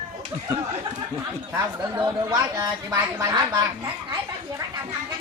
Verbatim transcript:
Không, đừng đưa đưa quá chị ba chị ba nhấn ba.